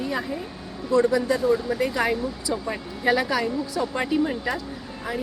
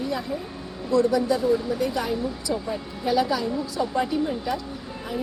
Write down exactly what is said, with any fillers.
ही आहे घोडबंदर रोडमध्ये गायमुख चौपाटी. ह्याला गायमुख चौपाटी म्हणतात.